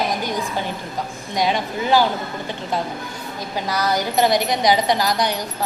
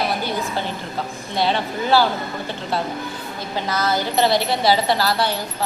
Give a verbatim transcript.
வந்து யூஸ் பண்ணிகிட்ருக்கான். இந்த இடம் ஃபுல்லாக அவனுக்கு கொடுத்துட்ருக்காங்க. இப்போ நான் இருக்கிற வரைக்கும் இந்த இடத்த நான் தான் யூஸ்